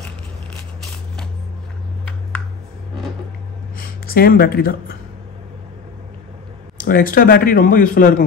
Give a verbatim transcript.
Same battery தான். ஒரு extra battery ரொம்ப யூஸ்ஃபுல்லாக இருக்கும்.